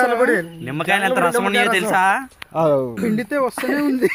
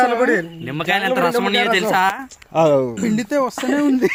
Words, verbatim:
నిమ్మకాయలు ఎంత రసం ఉన్నాయో తెలుసా? పిండితే వస్తూనే ఉంది.